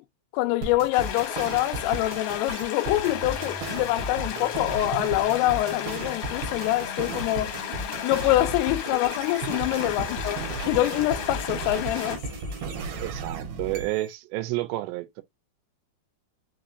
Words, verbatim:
Cuando llevo ya dos horas al ordenador digo: "Uy, me tengo que levantar un poco", o a la hora o a la media incluso ya estoy como: "No puedo seguir trabajando si no me levanto", y doy unos pasos al menos. Exacto, es, es lo correcto.